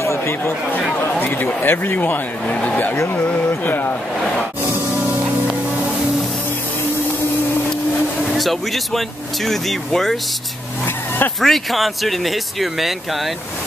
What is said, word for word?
with people. You can do whatever you want. Yeah. So we just went to the worst free concert in the history of mankind.